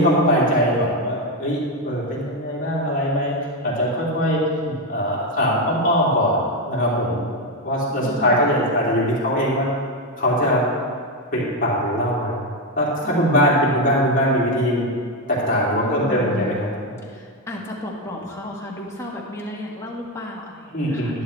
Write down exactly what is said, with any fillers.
ต้องตายใจก่อนว่าเฮ้ยเออเป็นยังไงบ้างอะไรไหมอาจจะค่อยอืมๆเอ่อถามอ้อมๆก่อนนะครับผมว่าแล้วสุดท้ายก็จะอาจจะอยู่ที่เขาเองว่าเขาจะปริปากหรือเล่ามาแล้วถ้าคุณบ้านเป็นคุณบ้านคุณบ้านมีวิธีแตกต่างหรือว่าเพิ่มเติมยังไงไหมครับอาจจะปลอบๆเขาอะค่ะดูเศร้าแบบมีอะไรอยากเล่าหรือเปล่าอะไรอย่างอืเงี้ยค่ะมๆ